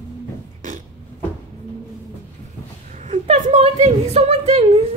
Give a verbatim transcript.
That's my thing, it's not my thing.